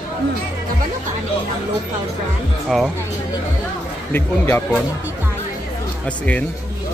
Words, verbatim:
Hmm, kabalo ka ano ng local brand? Oo. Ligon gapon. As in?